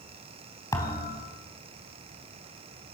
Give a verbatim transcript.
(no speech)